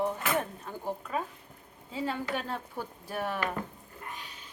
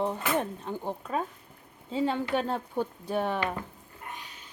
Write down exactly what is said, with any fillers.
So, yun, ang okra. Then I'm gonna put the